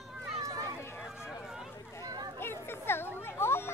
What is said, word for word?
It's a song. Oh